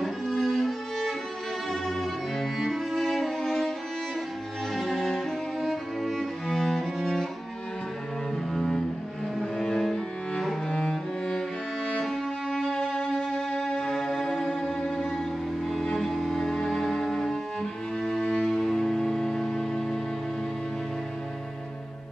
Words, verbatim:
(no speech)